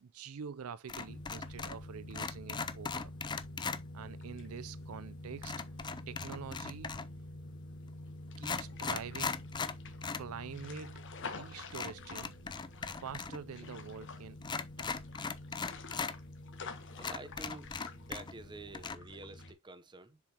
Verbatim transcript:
geographically instead of reducing it over. And in this context, technology keeps driving climate deforestation faster than the world can adapt. Well, I think that is a realistic concern.